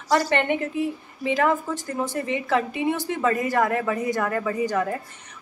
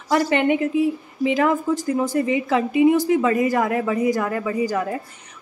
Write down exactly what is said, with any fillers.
और मैंने, क्योंकि मेरा कुछ दिनों से वेट कंटिन्यूसली बढ़े जा रहा है बढ़े जा रहा है बढ़े जा रहा है